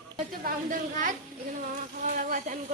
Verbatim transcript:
হচ্ছে বাউন্ডার ঘাট, এখানে মামা খাওয়া দাওয়া